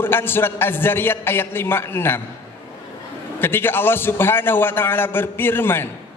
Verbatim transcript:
Quran surat Az-Zariyat ayat lima puluh enam, ketika Allah Subhanahu wa ta'ala berfirman,